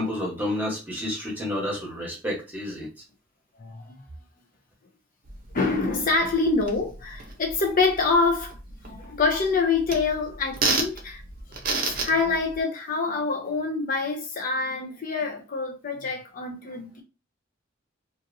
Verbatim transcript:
Examples of dominant species treating others with respect, is it? Sadly, no. It's a bit of cautionary tale, I think. It's highlighted how our own bias and fear could project onto